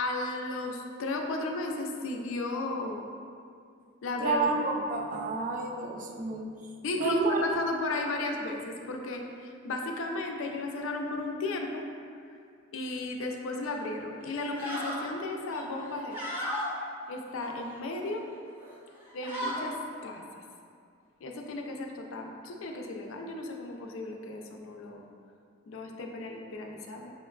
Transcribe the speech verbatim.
A los tres o cuatro meses siguió la trabajo. Ay, Dios mío. Incluso fue pasado por ahí varias veces, porque básicamente ellos la cerraron por un tiempo y después la abrieron. Y la localización de esa bomba de gas está en medio de muchas casas. Y eso tiene que ser total, eso tiene que ser ilegal. Yo no sé cómo es posible que eso no, lo, no esté penalizado.